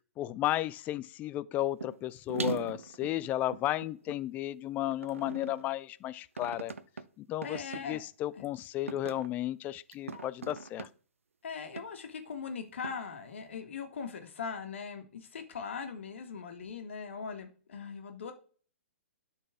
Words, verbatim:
Por mais sensível que a outra pessoa seja, ela vai entender de uma de uma maneira mais mais clara. Então eu vou seguir É. esse teu conselho, realmente, acho que pode dar certo. É, eu acho que comunicar, eh eh, e o conversar, né, e ser claro mesmo ali, né: "Olha, ai, eu adoro"